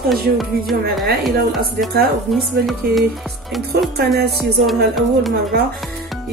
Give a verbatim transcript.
نرجعوا الفيديو مع العائله والاصدقاء. وبالنسبه اللي كيدخل القناه يزورها لاول مره